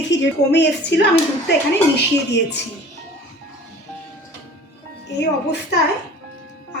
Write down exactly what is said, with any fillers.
দেখি যে কমে এসেছিল, আমি দুধটা এখানে মিশিয়ে দিয়েছি। এই অবস্থায়